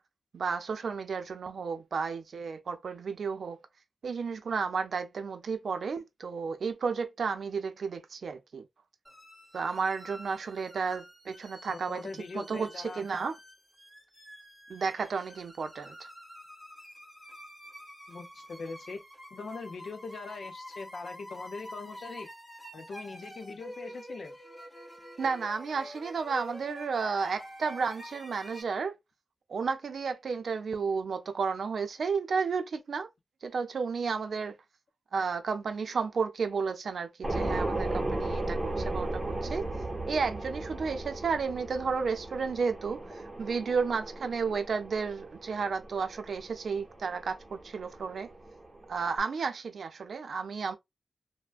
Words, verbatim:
বা সোশ্যাল মিডিয়ার জন্য হোক বা এই যে কর্পোরেট ভিডিও হোক, এই জিনিসগুলো আমার দায়িত্বের মধ্যেই পড়ে। তো এই প্রজেক্টটা আমি ডিরেক্টলি দেখছি আর কি। তো আমার জন্য আসলে এটা পেছনে থাকা বা এটা ঠিক মতো হচ্ছে কিনা দেখাটা অনেক ইম্পর্টেন্ট। বুঝতে পেরেছি। তোমাদের ভিডিওতে যারা এসছে তারা কি তোমাদেরই কর্মচারী? মানে তুমি নিজে কি ভিডিওতে এসেছিলে? না না, আমি আসিনি, তবে আমাদের একটা ব্রাঞ্চের ম্যানেজার, ওনাকে দিয়ে একটা ইন্টারভিউ মতো করানো হয়েছে। ইন্টারভিউ ঠিক না, যেটা হচ্ছে উনি আমাদের কোম্পানি সম্পর্কে বলেছেন আর কি, যে হ্যাঁ আমাদের কোম্পানি এটা করছে বা ওটা করছে। এই একজনই শুধু এসেছে। আর এমনিতে ধরো রেস্টুরেন্ট যেহেতু, ভিডিওর মাঝখানে ওয়েটারদের চেহারা তো আসলে এসেছেই, তারা কাজ করছিল ফ্লোরে। আমি আসিনি আসলে, আমি